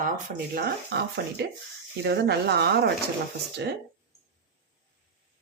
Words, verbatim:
Of பண்ணிடலாம். Of பண்ணிவிட்டு இதை வந்து நல்லா ஆற வச்சிடலாம் ஃபஸ்ட்டு.